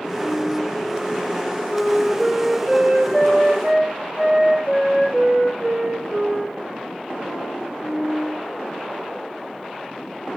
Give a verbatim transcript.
(no speech)